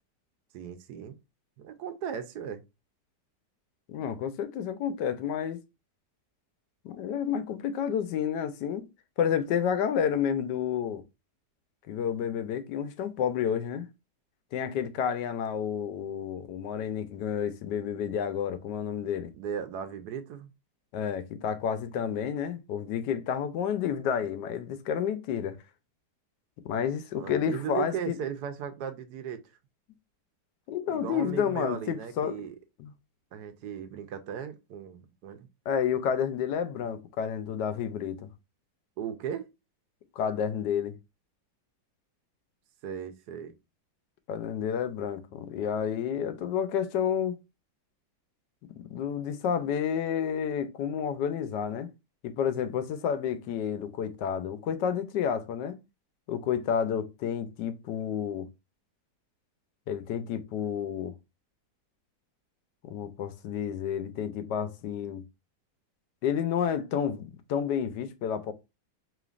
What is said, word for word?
Sim, sim. Acontece, velho. Não, com certeza acontece, mas, mas é mais complicadozinho, né? Assim, por exemplo, teve a galera mesmo do que ganhou o B B B que uns estão pobres hoje, né? Tem aquele carinha lá, o, o, o Moreninho que ganhou esse B B B de agora, como é o nome dele? De, Davi Brito? É, que tá quase também, né? Ouvi que ele tava com uma dívida aí, mas ele disse que era mentira. Mas o que Uma ele dívida de faz quê? Se que. ele faz faculdade de Direito. Então, Igual um dívida, amigo meu mano. ali, Tipo, né? só. Que a gente brinca até com, com ele. É, e o caderno dele é branco, o caderno do Davi Brito. O quê? O caderno dele. Sei, sei. O caderno dele é branco. E aí é tudo uma questão do, de saber como organizar, né? E, por exemplo, você saber que ele, o coitado, o coitado entre aspas, né? O coitado tem tipo. Ele tem tipo. Como eu posso dizer? Ele tem tipo assim. Ele não é tão, tão bem visto pela população.